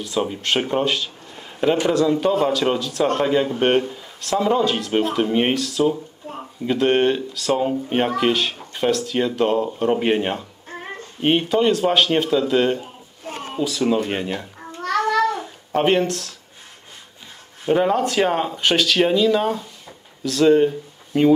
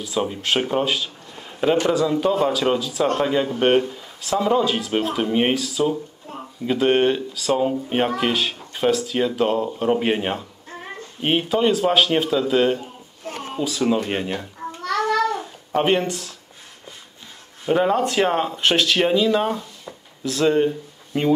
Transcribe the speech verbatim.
rodzicowi przykrość, reprezentować rodzica tak, jakby sam rodzic był w tym miejscu, gdy są jakieś kwestie do robienia. I to jest właśnie wtedy usynowienie. A więc relacja chrześcijanina z